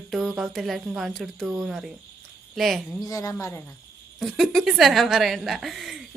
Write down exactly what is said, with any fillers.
ഇട്ടു കൗത്ത് എല്ലാവർക്കും കാണിച്ചു കൊടുത്തു എന്ന് പറയും അല്ലേ? ഇനി സലാം പറയണ്ട ഇനി സലാം പറയണ്ട